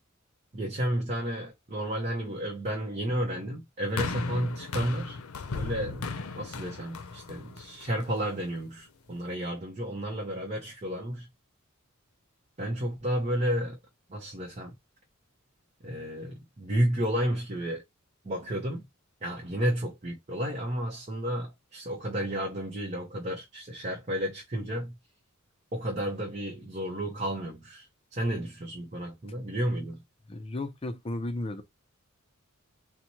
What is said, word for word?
Geçen bir tane normalde hani bu ev- ben yeni öğrendim. Everest'e falan çıkanlar böyle nasıl desem işte şerpalar deniyormuş. Onlara yardımcı. Onlarla beraber çıkıyorlarmış. Ben çok daha böyle nasıl desem e, büyük bir olaymış gibi bakıyordum. Ya yine çok büyük bir olay ama aslında işte o kadar yardımcıyla o kadar işte şerpayla çıkınca o kadar da bir zorluğu kalmıyormuş. Sen ne düşünüyorsun bu konu hakkında? Biliyor muydun? Yok yok, bunu bilmiyordum.